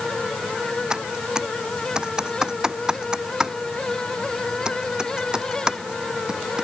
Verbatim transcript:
(no speech)